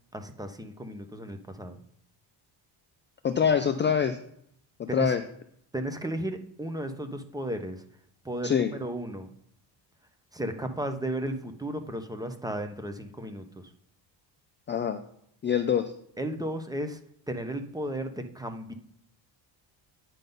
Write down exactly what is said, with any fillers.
hasta cinco minutos en el pasado. Otra vez, otra vez, otra Tenés, vez. tenés que elegir uno de estos dos poderes. Poder número Sí. uno, ser capaz de ver el futuro, pero solo hasta dentro de cinco minutos. Ajá. Y el dos. El dos es tener el poder de cambiar